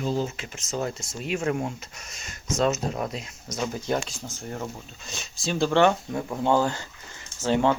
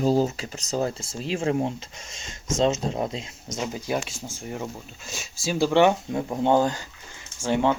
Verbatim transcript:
Головки присилайте свої в ремонт. Завжди радий зробити якісно свою роботу. Всім добра, ми погнали займати.